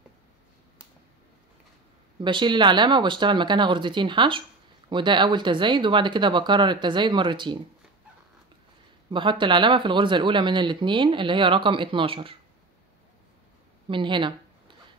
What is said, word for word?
بشيل العلامة وبشتغل مكانها غرزتين حشو، وده اول تزايد، وبعد كده بكرر التزايد مرتين. بحط العلامة في الغرزة الاولى من الاتنين اللي هي رقم اتناشر من هنا،